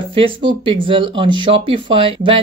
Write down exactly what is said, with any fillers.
Facebook pixel on Shopify.